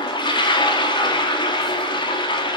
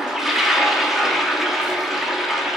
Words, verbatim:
(no speech)